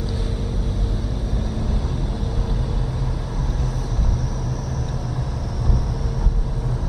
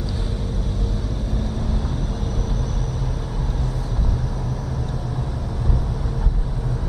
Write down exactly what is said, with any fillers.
(no speech)